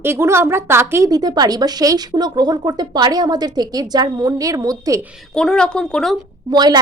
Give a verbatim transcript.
এগুলো আমরা তাকেই দিতে পারি বা সেইগুলো গ্রহণ করতে পারে আমাদের থেকে যার মনের মধ্যে কোনো রকম কোনো ময়লা